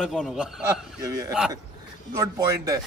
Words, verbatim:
कौन होगा? ये भी है, गुड पॉइंट है।